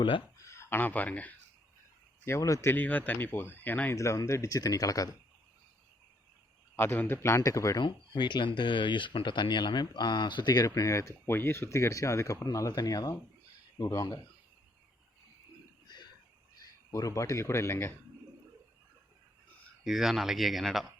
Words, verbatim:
ஆனால் பாருங்கள் எவ்வளோ தெளிவாக தண்ணி போகுது. ஏன்னா இதில் வந்து டிச்சு தண்ணி கலக்காது. அது வந்து பிளான்ட்டுக்கு போய்டும். வீட்டிலேருந்து யூஸ் பண்ணுற தண்ணி எல்லாமே சுத்திகரிப்பு நிலையத்துக்கு போய் சுத்திகரித்து அதுக்கப்புறம் நல்ல தண்ணியாக தான் விடுவாங்க. ஒரு பாட்டில் கூட இல்லைங்க. இதுதான் அழகிய கனடா.